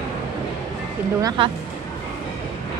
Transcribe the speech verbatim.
กินดูนะคะ